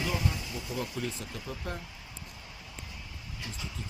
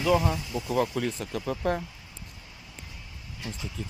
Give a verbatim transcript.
Дога, бокова куліса КПП. Ось такі